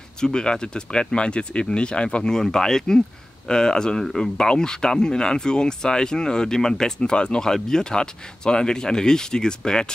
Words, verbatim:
Zubereitetes Brett meint jetzt eben nicht einfach nur einen Balken, äh, also einen Baumstamm in Anführungszeichen, äh, den man bestenfalls noch halbiert hat, sondern wirklich ein richtiges Brett.